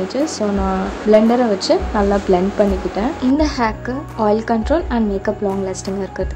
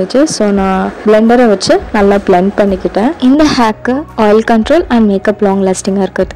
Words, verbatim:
So நான் பிளெண்டரை வச்சு நல்லா பிளெண்ட் பண்ணிக்கிட்டேன். இந்த hack oil control and makeup long லாஸ்டிங்காக இருக்கிறதுக்கு